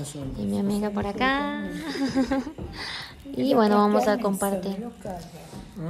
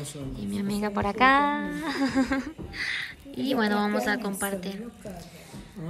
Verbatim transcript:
Y mi amiga por acá. Y bueno, vamos a compartir.